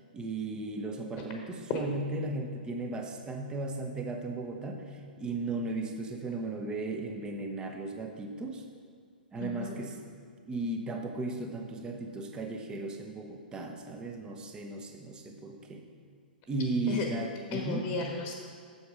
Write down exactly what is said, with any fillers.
Y los apartamentos, usualmente la gente tiene bastante, bastante gato en Bogotá y no, no he visto ese fenómeno de envenenar los gatitos. Además que, es- y tampoco he visto tantos gatitos callejeros en Bogotá, ¿sabes? No sé, no sé, no sé por qué. Y, la- El ujú. gobierno, sí.